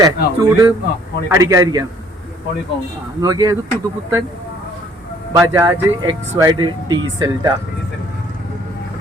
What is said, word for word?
ചൂട് അടിക്കാതിരിക്കാൻ. നോക്കിയാൽ ഇത് പുതുപുത്തൻ ബജാജ് എക്സ് വൈഡ് ഡീസൽ ടാ.